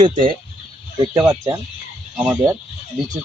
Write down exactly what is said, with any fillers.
দেখতে পাচ্ছেন আমাদের লিচু